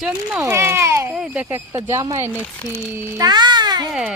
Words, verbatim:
জন্য এই দেখ একটা জামা এনেছি। হ্যাঁ।